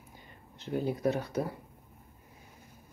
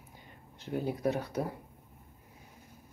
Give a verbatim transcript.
Можжевельник дарақты.